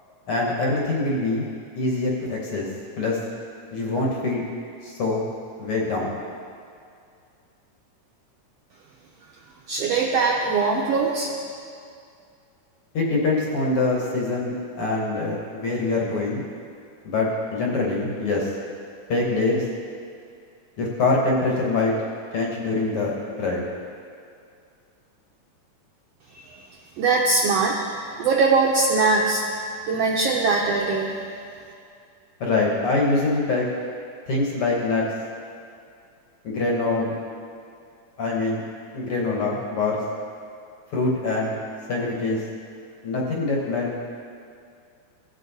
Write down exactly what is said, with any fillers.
and everything will be easier to access. Plus, you won't feel so weighed down. Should I pack warm clothes? It depends on the season and uh, where you are going, but generally, yes, pack layers. Your car temperature might change during the drive. That's smart. What about snacks? You mentioned that earlier. Right, I usually pack things like nuts, granola, I mean granola bars, fruit and sandwiches. Nothing that might